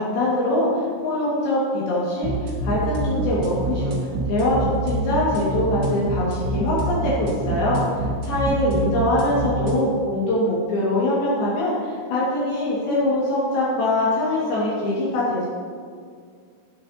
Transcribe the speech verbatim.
바탕으로 포용적 리더십, 갈등 중재 워크숍, 대화 촉진자 제도 같은 방식이 확산되고 있어요. 차이를 인정하면서도 공동 목표로 협력하면 갈등이 새로운 성장과 창의성의 계기가 되죠.